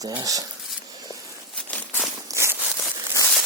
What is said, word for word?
теж.